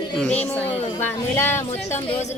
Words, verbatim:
మేము నెల మొత్తం రోజు